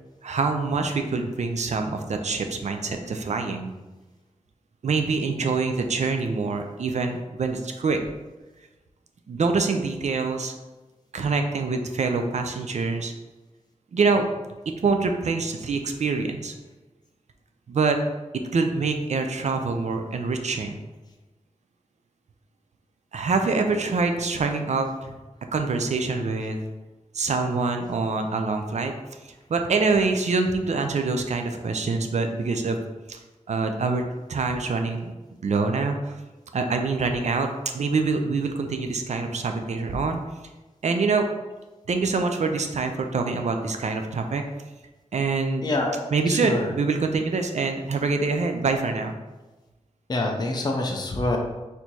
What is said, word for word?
How much we could bring some of that ship's mindset to flying. Maybe enjoying the journey more, even when it's quick. Noticing details, connecting with fellow passengers. You know, it won't replace the experience, but it could make air travel more enriching. Have you ever tried striking up a conversation with someone on a long flight? But anyways, you don't need to answer those kind of questions. But because of uh, our time's running low now, uh, I mean running out, maybe we'll, we will continue this kind of topic later on. And you know, thank you so much for this time for talking about this kind of topic. And Yeah, maybe soon we sure. will continue this. And have a great day ahead. Bye for now. Yeah, thanks so much as well.